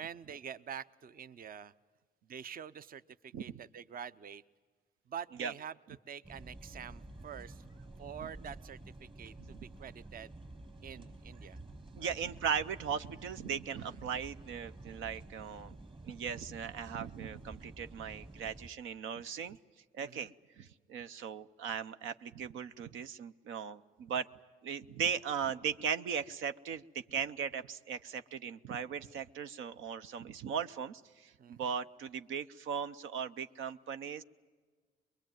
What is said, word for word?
when they get back to India, they show the certificate that they graduate, but they Yep. have to take an exam first for that certificate to be credited in India. Yeah, in private hospitals they can apply the, the like uh, yes, uh, I have uh, completed my graduation in nursing. Mm-hmm. Okay, uh, so I'm applicable to this, um, uh, but it- they uh, they can be accepted, they can get abs- accepted in private sectors, or, or some small firms, Mm-hmm. but to the big firms or big companies,